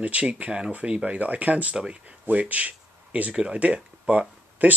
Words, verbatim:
a cheap can off eBay that I can stubby, which is a good idea. But this